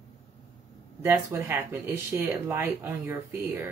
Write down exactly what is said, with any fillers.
That's what happened. It shed light on your fear.